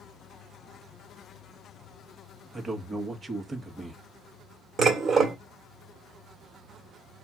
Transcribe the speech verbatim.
I don't know what you will think of me.